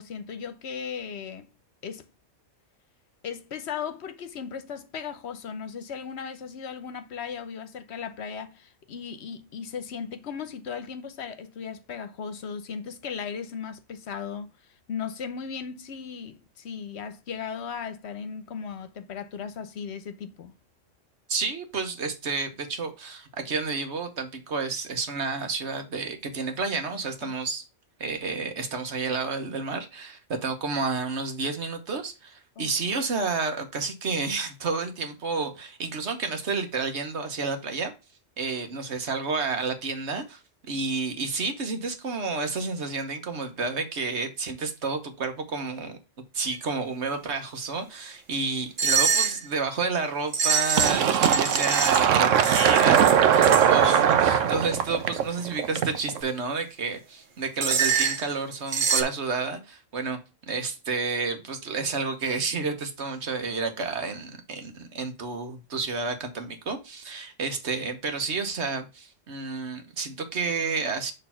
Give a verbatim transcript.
siento yo que es, es pesado porque siempre estás pegajoso. No sé si alguna vez has ido a alguna playa o vivas cerca de la playa y, y, y se siente como si todo el tiempo esta- estuvieras pegajoso, sientes que el aire es más pesado. No sé muy bien si, si has llegado a estar en como temperaturas así de ese tipo. Sí, pues este, de hecho, aquí donde vivo, Tampico es, es una ciudad de, que tiene playa, ¿no? O sea, estamos, eh, estamos ahí al lado del, del mar. La tengo como a unos diez minutos. Y Ok. sí, o sea, casi que todo el tiempo, incluso aunque no esté literal yendo hacia la playa, eh, no sé, salgo a, a la tienda y, y sí, te sientes como esta sensación de incomodidad de que sientes todo tu cuerpo como, sí, como húmedo, pegajoso. Y, y luego, pues, debajo de la ropa, ya sea la cafetera o todo esto, pues, no sé si ubicas este chiste, ¿no? De que, de que los del Team Calor son cola sudada. Bueno, este, pues, es algo que sí detesto mucho de vivir acá en, en, en tu, tu ciudad, acá en Tampico. Este, pero sí, o sea, mm, siento que así.